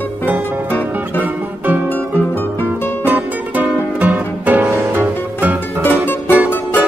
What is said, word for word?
(no speech)